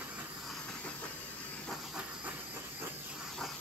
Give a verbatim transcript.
(no speech)